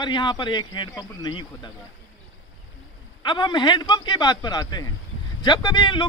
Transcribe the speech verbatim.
और यहाँ पर एक हैंडपंप नहीं खोदा गया। अब हम हैंडपंप की बात पर आते हैं। जब कभी इन लोग